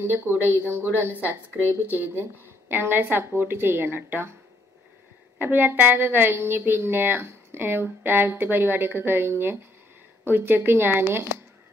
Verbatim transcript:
എൻ്റെ കൂടെ ഇതും കൂടെ ഒന്ന് സബ്സ്ക്രൈബ് ചെയ്ത് ഞങ്ങളെ സപ്പോർട്ട് ചെയ്യണം കേട്ടോ. അപ്പോൾ അത്താഴമൊക്കെ കഴിഞ്ഞ് പിന്നെ രാവിലത്തെ പരിപാടിയൊക്കെ കഴിഞ്ഞ് ഉച്ചയ്ക്ക് ഞാൻ